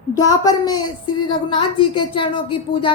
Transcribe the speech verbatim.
द्वापर में श्री रघुनाथ जी के चरणों की पूजा